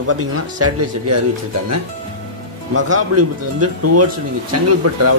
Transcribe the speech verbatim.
பார்த்தீங்கன்னா சேட்டலைட் சிட்டியாக அறிவிச்சிருக்காங்க. மகாபலிபுரத்துலேருந்து டுவர்ட்ஸ் நீங்கள் செங்கல்பட்டு ட்ராவல்